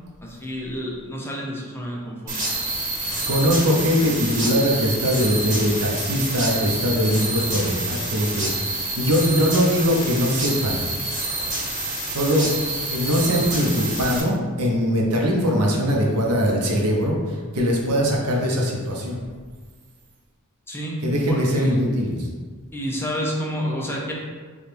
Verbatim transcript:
Así no salen de su zona de confort. Conozco gente titular que está de, de taxista, que está de un puesto de taxista. Yo, yo no digo que no sepan, solo no se han preocupado en meter la información adecuada al cerebro que les pueda sacar de esa situación. Sí. Que dejen de ser inútiles. Y sabes cómo, o sea, que